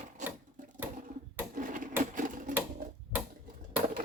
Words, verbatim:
(no speech)